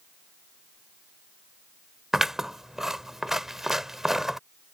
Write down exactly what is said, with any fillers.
(no speech)